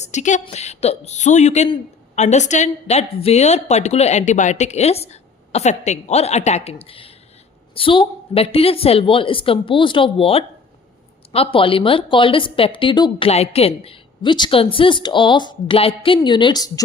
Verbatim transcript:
ठीक है. तो so you can understand that where particular antibiotic is affecting और attacking. So bacterial cell wall is composed of what? A polymer called as peptidoglycan, which consists of glycan units